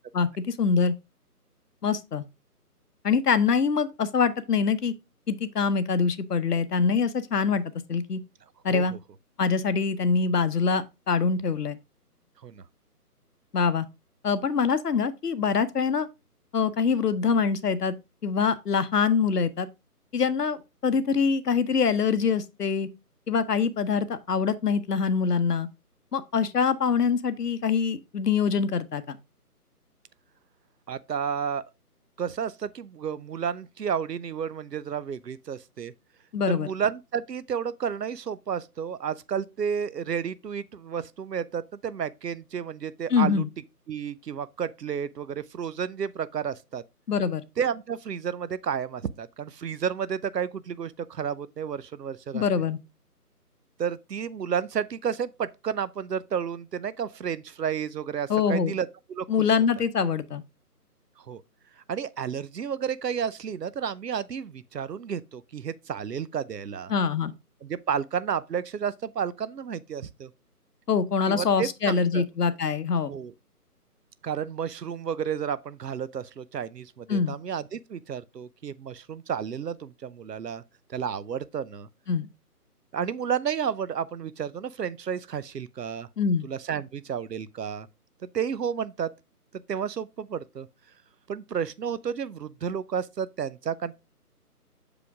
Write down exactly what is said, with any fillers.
वाह! किती सुंदर. मस्त. आणि त्यांनाही मग असं वाटत नाही ना, की किती काम एका दिवशी पडलंय. त्यांनाही असं छान वाटत असेल, की अरे हो, वाह! हो, हो. माझ्यासाठी त्यांनी बाजूला काढून ठेवलंय. हो ना. वाह! वाह! अ, पण मला सांगा, की बऱ्याच वेळेला अ, काही वृद्ध माणसं येतात किंवा लहान मुलं येतात, की ज्यांना कधीतरी काहीतरी ॲलर्जी असते किंवा काही पदार्थ आवडत नाहीत लहान मुलांना. मग अशा पाहुण्यांसाठी काही नियोजन करता का? आता कसं असतं, की ग मुलांची आवडी-निवड म्हणजे जरा वेगळीच असते. तर बरोबर. मुलांसाठी तेवढं करणंही सोपं असतं हो. आजकाल ते रेडी टू ईट वस्तू मिळतात ना, ते मॅकेनचे म्हणजे ते हं, आलू हं. टिक्की किंवा कटलेट वगैरे फ्रोझन जे प्रकार असतात, बरोबर, ते आमच्या फ्रीझरमध्ये कायम असतात. कारण फ्रीझरमध्ये तर काही कुठली गोष्ट खराब होत नाही, वर्षोनवर्ष राहते. बरोबर. तर ती मुलांसाठी कसं आहे, पटकन आपण जर तळून ते नाही का फ्रेंच फ्राईज वगैरे हो, असं काही हो. दिलं, तर मुलं खुश मुलांना होतात. तेच आवडतं. हो. आणि ॲलर्जी वगैरे काही असली ना, तर आम्ही आधी विचारून घेतो, की हे चालेल का द्यायला? हां, हां. म्हणजे पालकांना आपल्यापेक्षा जास्त पालकांना माहिती असतं हो, कोणाला किंवा तेच सॉसची ॲलर्जी सांगतात. किंवा काय. हो. हो. कारण मशरूम वगैरे जर आपण घालत असलो चायनीजमध्ये, हं, तर आम्ही आधीच विचारतो, की मशरूम चालेल ना तुमच्या मुलाला? त्याला आवडतं ना? हं, आणि मुलांनाही आवड आपण विचारतो ना, फ्रेंच फ्राईज खाशील का? हं. तुला सँडविच आवडेल का? तर तेही हो म्हणतात. तर तेव्हा सोपं पडतं. पण प्रश्न होतो जे वृद्ध लोक असतात त्यांचा कारण